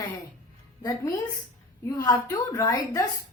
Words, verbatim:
That means you have to write the